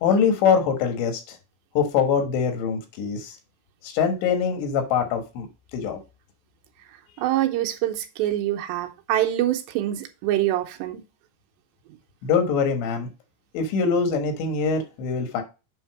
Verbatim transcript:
only for hotel guests who forgot their room keys. Strength training is a part of the job. A useful skill you have. I lose things very often. Don't worry, ma'am. If you lose anything here, we will find.